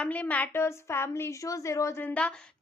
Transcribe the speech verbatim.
family matters, family issues ಇರೋದ್ರಿಂದ